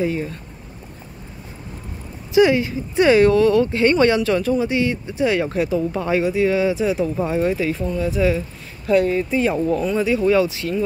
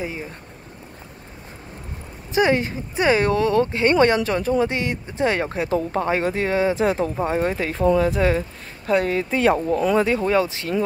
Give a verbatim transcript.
係啊，即係即係我我喺我印象中嗰啲，即係尤其係杜拜嗰啲咧，即係杜拜嗰啲地方咧，即係係啲油王嗰啲好有錢。